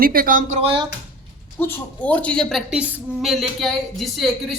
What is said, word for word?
पे काम करवाया, कुछ और चीज़ें प्रैक्टिस में लेके आए जिससे एक्यूरेसी